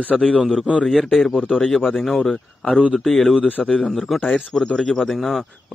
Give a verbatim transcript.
சதவீதம் வந்திருக்கும். Rear tyre பொறுத்த வரைக்கும் பாத்தீங்கன்னா ஒரு அறுபது டு எழுபது சதவீதம் வந்திருக்கும். டயர்ஸ் பொறுத்த வரைக்கும் பாத்தீங்கன்னா